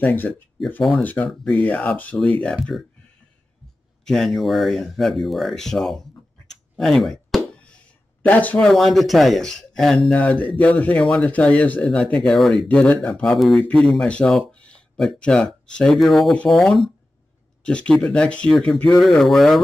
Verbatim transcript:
things that your phone is going to be obsolete after January and February. So anyway, that's what I wanted to tell you. And uh, the other thing I wanted to tell you is, and I think I already did it, I'm probably repeating myself, but uh, save your old phone. Just keep it next to your computer or wherever.